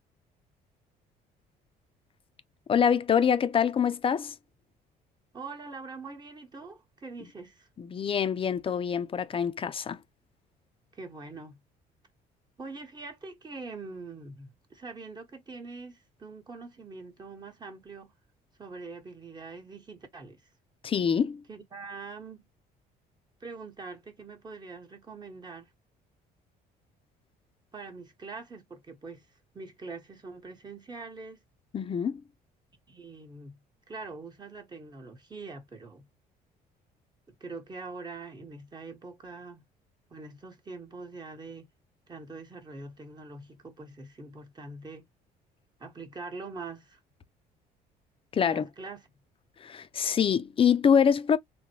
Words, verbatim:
Hola Victoria, ¿qué tal? ¿Cómo estás? Hola Laura, muy bien. ¿Y tú? ¿Qué dices? Bien, bien, todo bien por acá en casa. Qué bueno. Oye, fíjate que mm, sabiendo que tienes un conocimiento más amplio sobre habilidades digitales, Sí, quería mm, preguntarte qué me podrías recomendar para mis clases, porque pues mis clases son presenciales ujú, y claro, usas la tecnología, pero creo que ahora en esta época o en estos tiempos ya de tanto desarrollo tecnológico, pues es importante aplicarlo más en las claro. clases. Sí, ¿y tú eres profesora?